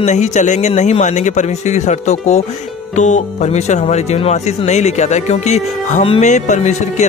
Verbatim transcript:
नहीं चलेंगे, नहीं मानेंगे परमेश्वर की शर्तों को, तो परमेश्वर हमारे जीवन में आशीष नहीं लेके आता है, क्योंकि हमें परमेश्वर के